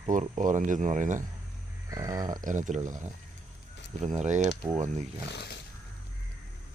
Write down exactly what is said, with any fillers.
പൂർ orange എന്ന് പറയുന്ന ഇനത്തിലുള്ളതാണ്. ഇപ്പോൾ നിറയെ പൂ വന്നിരിക്കുകയാണ്.